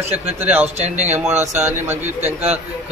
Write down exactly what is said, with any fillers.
अशें खंय तरी आउटस्टँडींग अमावंट आसा आनी मागीर तांकां